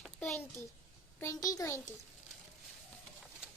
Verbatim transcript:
twenty, twenty, twenty.